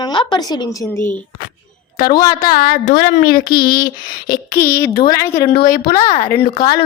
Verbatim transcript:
పరిశీలించింది. తరువాత దూలం మీదకి ఎక్కి దూలానికి రెండు వైపులా రెండు కాలు